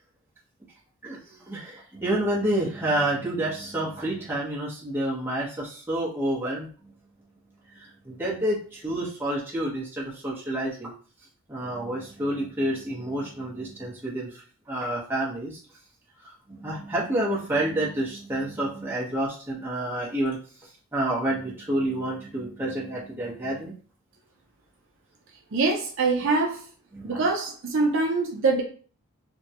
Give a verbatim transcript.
Even when they uh, do get some free time, you know, their minds are so overwhelmed that they choose solitude instead of socializing, uh, which slowly creates emotional distance within uh, families. Uh, have you ever felt that the sense of exhaustion, uh, even uh, when you truly want to be present at the gathering? Yes, I have, because sometimes the